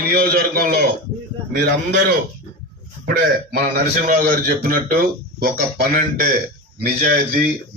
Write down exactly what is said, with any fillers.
నియోజకవర్గంలో మీరందరూ ఇప్పుడే మన నరసింహరావు గారు చెప్పినట్టు ఒక పని అంటే నిజాయితీ